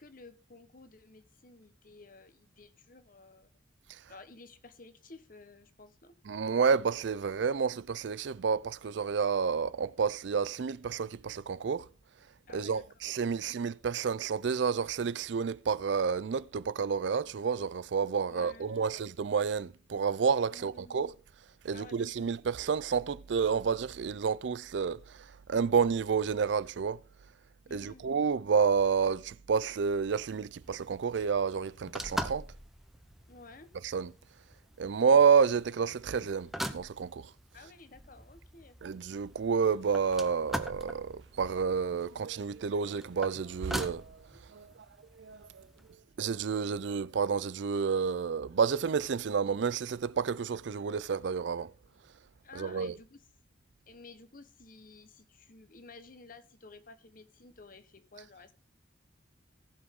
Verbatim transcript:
que le concours de médecine, il était, euh, il est dur. euh, genre, il est super sélectif, euh, je pense, non? Ouais, bah c'est vraiment super sélectif, bah parce que genre il y a, on passe, il y a six mille personnes qui passent le concours, et Ah ouais, genre d'accord. six mille six mille personnes sont déjà genre sélectionnées par euh, note de baccalauréat, tu vois, genre il faut avoir euh, au moins Hmm. seize de moyenne pour avoir l'accès au Ouais. concours, et du Ah coup les ouais. six mille personnes sont toutes, euh, on va dire, ils ont tous euh, un bon niveau général, tu vois. Et du Mhm. coup, bah, tu passes, euh, il y a six mille qui passent le concours et il y a, genre, ils prennent quatre cent trente Ouais. personnes. Et moi, j'ai été classé treizième dans ce concours. Ah oui, d'accord, ok. Et du coup, euh, bah, euh, par euh, continuité logique, bah, j'ai dû, euh, j'ai dû, j'ai dû, pardon, j'ai dû, euh, bah, j'ai fait médecine finalement, même si c'était pas quelque chose que je voulais faire d'ailleurs avant. Genre, Ah, et euh, du coup, si- et- mais du coup, si, si tu imagines là, si t'aurais pas fait médecine, t'aurais fait quoi? Genre, est-ce